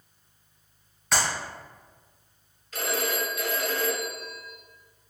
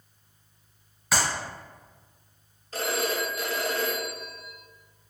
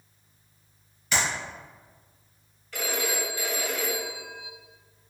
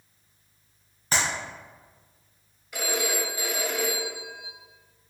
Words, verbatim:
(no speech)